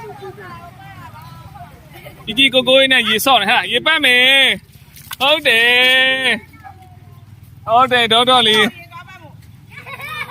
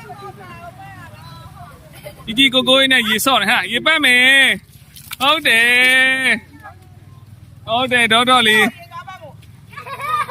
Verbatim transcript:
ဒီဒီကိုကိုရင်းနဲ့ရေဆော့နေဟာရေပတ်မယ်ဟုတ်တယ်ဟုတ်တယ်တော့တော့လေး